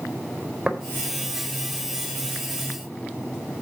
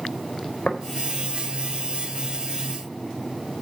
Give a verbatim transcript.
(no speech)